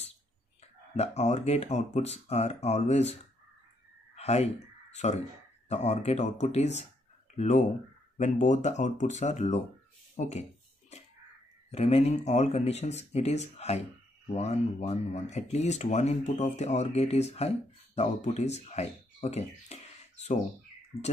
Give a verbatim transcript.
The O R gate outputs are always high. Sorry, the O R gate output is low when both the outputs are low. Okay. Remaining all conditions, it is high. one, one, one. At least one input of the O R gate is high. The output is high. Okay. So